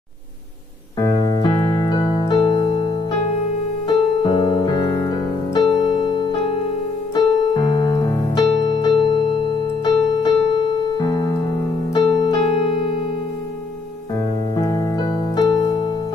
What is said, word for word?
(no speech)